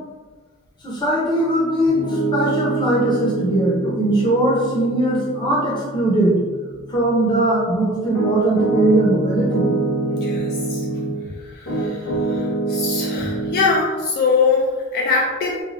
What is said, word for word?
Society would need special flight assist gear to ensure seniors aren't excluded from the most important aerial mobility. Yes. S- Yeah, so adaptive